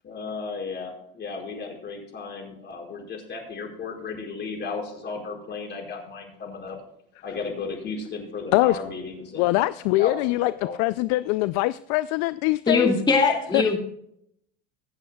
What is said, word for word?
Uh, yeah, yeah, we had a great time. Uh, we're just at the airport, ready to leave. Alice is on her plane. I got mine coming up. I got to go to Houston for the oh, N A R meetings. Well, that's weird. Are you like the president and the vice president these days? You get, you